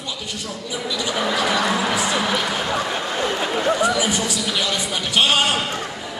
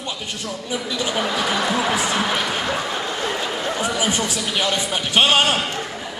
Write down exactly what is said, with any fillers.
Nem tudom, amit a gruppusztam. Azon nem sok személyi areszmárni. Szóval van?